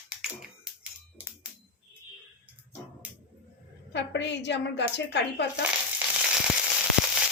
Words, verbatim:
তারপরে এই যে আমার গাছের কারি পাতা,